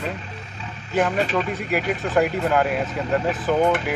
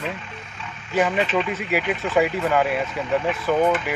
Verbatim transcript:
कि हमने छोटी सी गेटेड सोसाइटी बना रहे हैं इसके अंदर में सौ